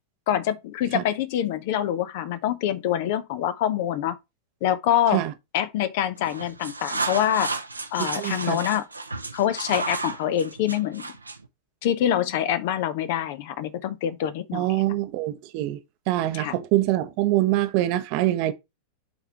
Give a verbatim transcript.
ก่อนจะคือจะไปที่จีนเหมือนที่เรารู้ค่ะมันต้องเตรียมตัวในเรื่องของว่าข้อมูลเนาะแล้วก็แอปในการจ่ายเงินต่างๆเพราะว่าทางโน้นเขาก็จะใช้แอปของเขาเองที่ไม่เหมือนที่ที่เราใช้แอปบ้านเราไม่ได้นะคะอันนี้ก็ต้องเตรียมตัวนิดหน่อยค่ะโอเคได้ค่ะขอบคุณสำหรับข้อมูลมากเลยนะคะยังไง